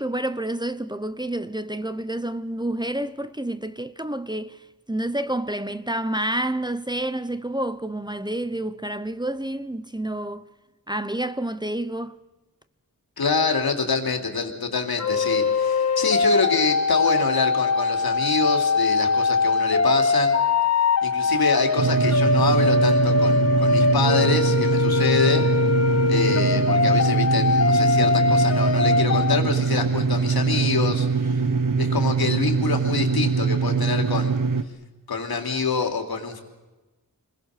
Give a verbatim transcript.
Pues bueno, por eso supongo que yo, yo tengo amigas son mujeres porque siento que como que uno se complementa más, no sé, no sé, como, como más de, de buscar amigos, sí, sino amigas, como te digo. Claro, no, totalmente, total- totalmente, sí. Sí, yo creo que está bueno hablar con, con los amigos de las cosas que a uno le pasan. Inclusive hay cosas que yo no hablo tanto con, con mis padres, que me sucede, eh, porque a veces, viste, no sé, ciertas cosas no, no le quiero contar, pero sí se las cuento a mis amigos. Es como que el vínculo es muy distinto que puedes tener con, con un amigo o con un